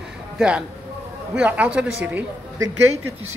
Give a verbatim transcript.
Then we are outside the city. The gate that you see